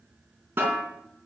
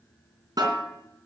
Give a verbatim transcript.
(no speech)